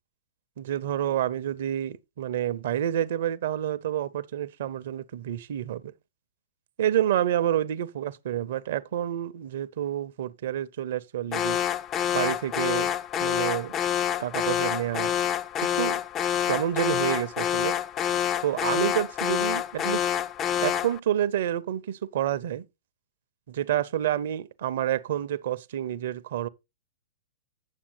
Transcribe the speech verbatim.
যে ধরো আমি যদি মানে বাইরে যাইতে পারি তাহলে হয়তোবা অপরচুনিটিটা আমার জন্য একটু বেশিই হবে। এই জন্য আমি আবার ওইদিকে ফোকাস করি না। বাট এখন যেহেতু ফোর্থ ইয়ারে চলে আসছি অলরেডি, বাড়ি থেকে মানে টাকা পয়সা নেওয়া একটু কেমন জানি হয়ে গেছে আসলে। তো আমি চাচ্ছি যদি অ্যাটলিস্ট এখন চলে যায় এরকম কিছু করা যায়, যেটা আসলে আমি আমার এখন যে কস্টিং নিজের খরচ